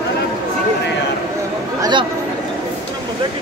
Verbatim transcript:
आ जाओ।